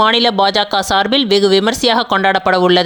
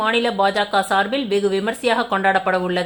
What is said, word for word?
மாநில பாஜக சார்பில் வெகு விமர்சையாக கொண்டாடப்பட உள்ளது.